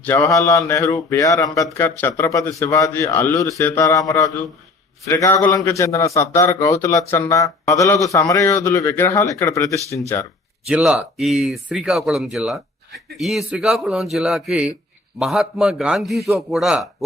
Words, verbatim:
Jawaharlal Nehru, BR Ambedkar, Chhatrapati Shivaji, Alluri Sitaramaraju, శ్రీకాకుళంకు చెందిన సర్దార్ గౌతు లచ్చన్న మొదలగు సమరయోధులు విగ్రహాలు ఇక్కడ ప్రతిష్ఠించారు. జిల్లా ఈ శ్రీకాకుళం జిల్లా ఈ శ్రీకాకుళం జిల్లాకి మహాత్మా గాంధీతో కూడా